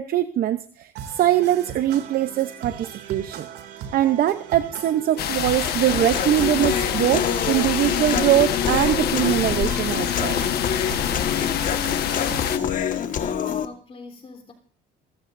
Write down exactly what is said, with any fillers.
treatments, silence replaces participation. And that absence of voice directly limits both individual growth and the team innovation as well. Workplaces